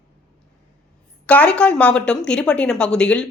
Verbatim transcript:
காரைக்கால் மாவட்டம் திருப்பட்டினம் பகுதியில்